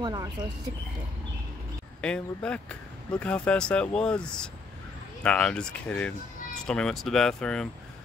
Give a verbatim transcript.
One on, so let's stick with it. And we're back. Look how fast that was. Nah, I'm just kidding. Stormy went to the bathroom.